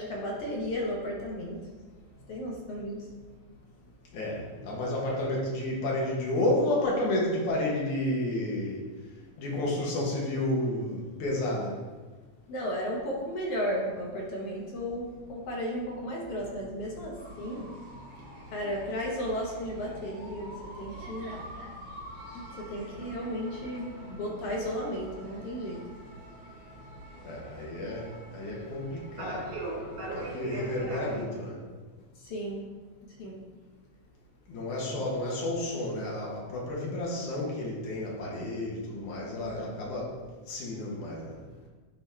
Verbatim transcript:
A bateria no apartamento. Você tem noção disso? É, mas apartamento de parede de ovo ou apartamento de parede de, de construção civil pesada? Não, era um pouco melhor. Um apartamento com parede um pouco mais grossa, mas mesmo assim, cara, pra isolar o som de bateria, você tem que, você tem que realmente botar isolamento, não tem jeito. É, aí é, aí é complicado. Porque reverbera muito, né? Sim, sim. Não é só, não é só o som, né? A própria vibração que ele tem na parede e tudo mais, ela acaba disseminando mais, né?